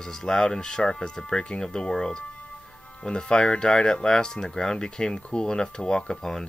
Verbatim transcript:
was as loud and sharp as the breaking of the world. When the fire died at last and the ground became cool enough to walk upon,